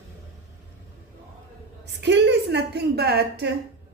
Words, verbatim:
Skill is nothing but